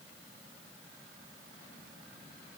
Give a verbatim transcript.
(no speech)